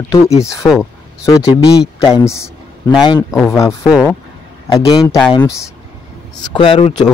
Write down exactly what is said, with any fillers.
two is four, so it will be times nine over four, again times square root of